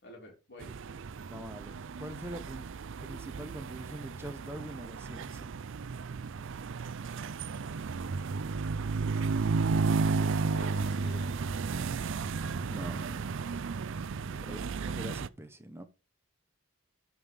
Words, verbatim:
Dale, pues, voy. Vamos a darle. ¿Cuál fue la principal contribución de Charles Darwin a la ciencia? No. De las especies, ¿no?